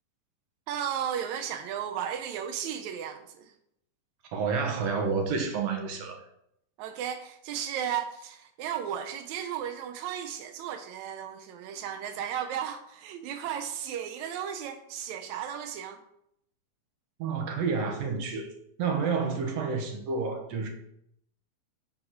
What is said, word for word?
哦，有没有想着玩一个游戏这个样子好呀，好呀，我最喜欢玩游戏了。？OK，就是因为我是接触过这种创意写作之类的东西，我就想着咱要不要一块儿写一个东西，写啥都行。啊，可以啊，很有趣。那我们要不就创业写作，就是